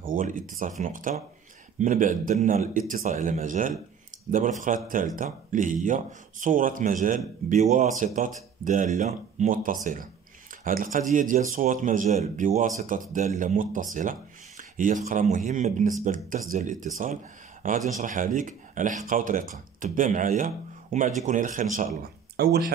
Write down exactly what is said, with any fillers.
هو الاتصال في نقطة. من بعد درنا الاتصال على مجال. دابا الفقرة الثالثة اللي هي صورة مجال بواسطة دالة متصلة. هاد القضية ديال صورة مجال بواسطة دالة متصلة هي فقرة مهمة بالنسبة للدرس ديال الاتصال، غادي نشرحها ليك على حقها وطريقة. تبع معايا وما غادي يكون غير الخير ان شاء الله. اول حاجة